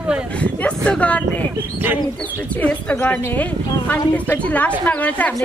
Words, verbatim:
त्यस्तो गर्ने अनि त्यसपछि यस्तो गर्ने अनि त्यसपछि लास्टमा गएर चाहिँ